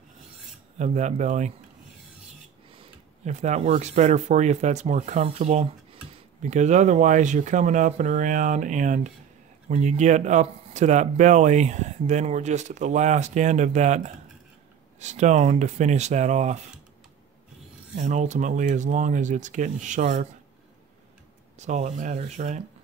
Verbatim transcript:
of that belly. If that works better for you, if that's more comfortable, because otherwise you're coming up and around, and when you get up to that belly, then we're just at the last end of that stone to finish that off. And ultimately, as long as it's getting sharp, that's all that matters, right?